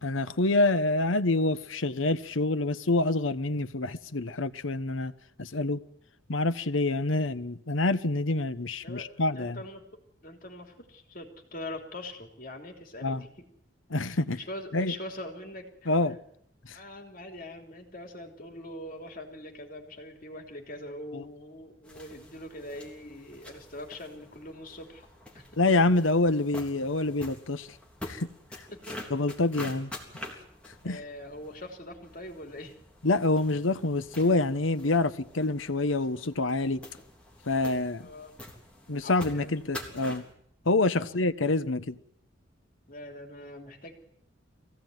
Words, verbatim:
انا اخويا عادي، هو في شغال في شغل، بس هو اصغر مني فبحس بالاحراج شويه ان انا اساله. ما اعرفش ليه، انا انا عارف ان دي ما- مش مش لا، قاعده انت يعني. المفروض انت المفروض ت- تلطش له، يعني ايه تسأله اه. دي؟ مش هو ايوه. مش هو سبب منك. اه. آه يا عم عادي يا عم، انت مثلا تقول له روح اعمل لي كذا مش عارف ايه وهات لي كذا آه. و... وتديله كده ايه انستراكشن كل يوم الصبح. لا يا عم، ده هو اللي بي هو اللي بيلطش لي. ده بلطجي يا عم. آه، هو شخص ضخم طيب ولا ايه؟ لا هو مش ضخم، بس هو يعني ايه بيعرف يتكلم شويه وصوته عالي. ف اه، مش صعب عصبي انك يعني انت شكله. اه. هو شخصيه كاريزما كده. لا ده انا محتاج